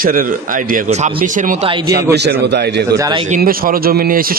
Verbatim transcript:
idea করছে ছাব্বিশের মতো আইডিয়া করছে যারাই কিনবে সরজমিনে এসে